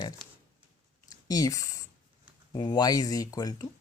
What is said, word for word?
if y is equal to